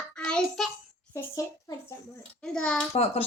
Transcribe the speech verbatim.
ആദ്യത്തെ സെഷൻ പഠിച്ചാൽ എന്തുവാ